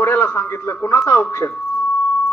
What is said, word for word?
घोड्याला सांगितलं, कुणाचं औक्षण?